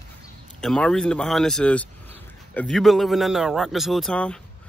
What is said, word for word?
And my reasoning behind this is, if you've been living under a rock this whole time,